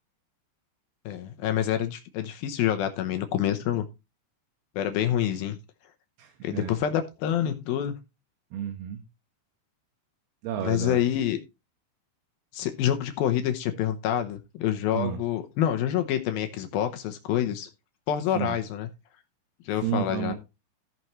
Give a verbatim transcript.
É, é, mas era, dif- é difícil jogar também. No começo eu era bem ruinzinho. E depois É. foi adaptando e tudo. Uhum. Da hora, Mas da hora. aí, se- jogo de corrida que você tinha perguntado, eu Hum, jogo. Não, eu já joguei também Xbox, essas coisas. Forza hum. Horizon, né? Já vou Sim, falar já. vamos.